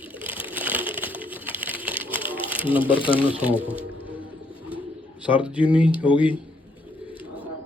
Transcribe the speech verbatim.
number ਤਿੰਨ ਸੌਂਫ, ਸਰਦ ਚੀਨੀ ਹੋ ਗਈ,